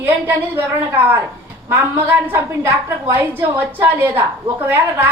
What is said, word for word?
ఏంటి అనేది వివరణ కావాలి. మా అమ్మగారిని చంపిన డాక్టర్కి వైద్యం వచ్చా లేదా, ఒకవేళ